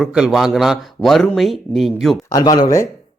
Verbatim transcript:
பொருட்கள் வாங்கினா வறுமை நீங்கும். அன்பானவர்களே,